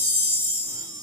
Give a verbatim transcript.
(no speech)